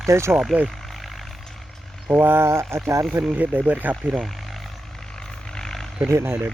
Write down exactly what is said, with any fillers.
ใจชอบเลยเพราะว่าอาจารย์เพิ่นเฮ็ดได้เบิดครับพี่น้องเพิ่นเฮ็ดให้ได้